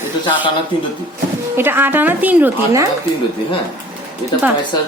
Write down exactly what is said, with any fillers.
এটা আট আনা তিন রতি। এটা আট আনা তিন রতি না? তিন রতি, হ্যাঁ। এটা